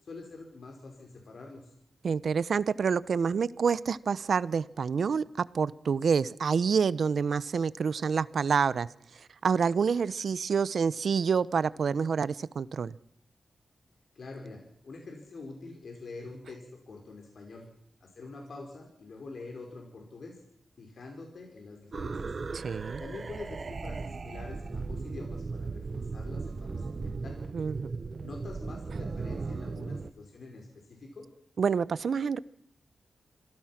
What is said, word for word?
Suele ser más fácil separarlos. Qué interesante, pero lo que más me cuesta es pasar de español a portugués. Ahí es donde más se me cruzan las palabras. ¿Habrá algún ejercicio sencillo para poder mejorar ese control? Claro, mira, un ejercicio útil es leer un texto corto en español, hacer una pausa y luego leer otro en portugués, fijándote en las diferencias. Sí. También puedes decir frases similares en ambos idiomas para reforzar la separación mental. Ujú. ¿Notas más esta diferencia en alguna situación en específico? Bueno, me pasa más en